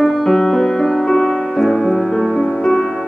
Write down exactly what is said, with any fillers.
(no speech)